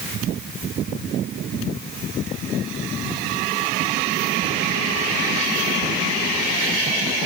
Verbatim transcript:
(no speech)